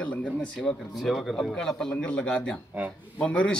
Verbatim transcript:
लंगर में सेवा करते हैं। अब कल अपन लंगर लगा दिया मेरू